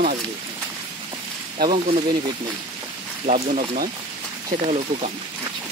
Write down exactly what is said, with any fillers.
আসবে এবং কোনো বেনিফিট নেই, লাভজনক নয়, সেটা হলো কুকাম।